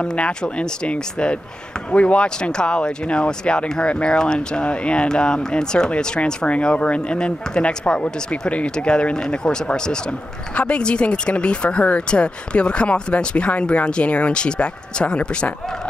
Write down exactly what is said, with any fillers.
Natural instincts that we watched in college, you know, scouting her at Maryland, uh, and um, and certainly it's transferring over, and, and then the next part will just be putting it together in, in the course of our system. How big do you think it's going to be for her to be able to come off the bench behind Briann January when she's back to one hundred percent?